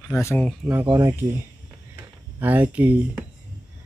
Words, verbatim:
Langsung nang kono iki. Ha iki